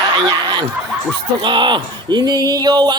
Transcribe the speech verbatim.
Ayan, gusto ko, hinihingi ko